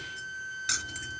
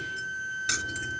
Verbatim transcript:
(no speech)